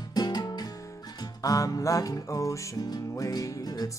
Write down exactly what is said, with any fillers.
I'm like an ocean wave that's